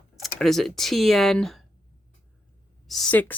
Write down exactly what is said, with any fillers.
what is it, T N six